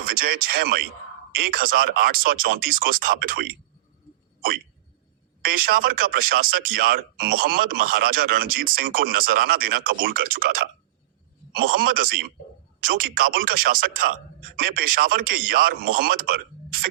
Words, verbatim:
विजय छह मई एक हजार आठ सौ चौंतीस को स्थापित हुई हुई पेशावर का प्रशासक यार मोहम्मद महाराजा रणजीत सिंह को नजराना देना कबूल कर चुका था। मोहम्मद अजीम, जो कि काबुल का शासक था, ने पेशावर के यार मोहम्मद पर